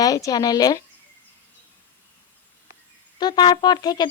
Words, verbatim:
চ্যানেলের। তো তারপর থেকে